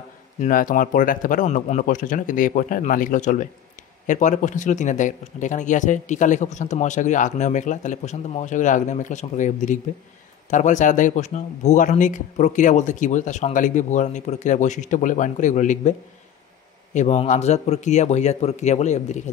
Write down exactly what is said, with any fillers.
তোমার পরে রাখতে পারো অন্য অন্য প্রশ্নের জন্য, কিন্তু এই প্রশ্নে না লিখলেও চলবে। এরপরে প্রশ্ন ছিল তিনের দাগের প্রশ্ন। এখানে কি আছে, টিকা লেখো প্রশান্ত মহাসাগরীয় আগ্নেয় মেঘলা, তাহলে প্রশান্ত মহাসাগরীয় আগ্নেয় মেঘলা সম্পর্কে অবধি লিখবে। তারপরে চার দাগের প্রশ্ন, ভূগাঠনিক প্রক্রিয়া বলতে কী বোঝে তার সংজ্ঞা লিখবে, ভূগাঠনিক প্রক্রিয়ার বৈশিষ্ট্য বলে পয়েন্ট করে এগুলো লিখবে, এবং আন্তর্জাত প্রক্রিয়া বহির্জাত প্রক্রিয়া বলে অবধি লিখে